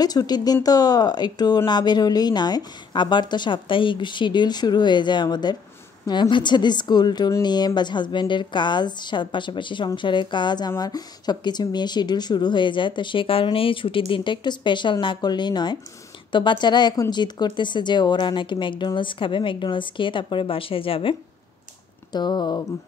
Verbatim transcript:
ছুটির দিন তো একটু না বের হলেই নয়, আবার তো সাপ্তাহিক শিডিউল শুরু হয়ে যায় আমাদের বাচ্চাদের স্কুল টুল নিয়ে বা হাজব্যান্ডের কাজ, পাশাপাশি সংসারের কাজ, আমার সব কিছু নিয়ে শিডিউল শুরু হয়ে যায়। তো সে কারণেই ছুটির দিনটা একটু স্পেশাল না করলেই নয়। তো বাচ্চারা এখন জিদ করতেছে যে ওরা নাকি ম্যাকডোনাল্ডস খাবে, ম্যাকডোনাল্ডস খেয়ে তারপরে বাসায় যাবে। তো